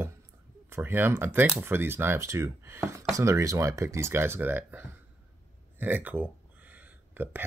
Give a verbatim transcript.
for him. I'm thankful for these knives too. Some of the reason why I picked these guys. Look at that. Isn't that cool? The